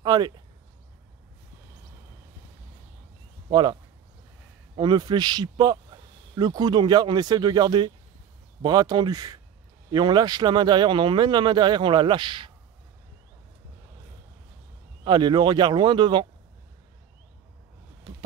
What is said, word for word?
Allez. Voilà. On ne fléchit pas le coude, on, garde, on essaie de garder bras tendus. Et on lâche la main derrière, on emmène la main derrière, on la lâche. Allez, le regard loin devant.